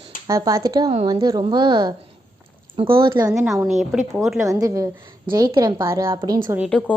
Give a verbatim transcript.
அதை பார்த்துட்டு அவன் வந்து ரொம்ப கோவத்தில் வந்து நான் உன்னை எப்படி போரில் வந்து ஜெயிக்கிறேன் பாரு அப்படின்னு சொல்லிட்டு கோ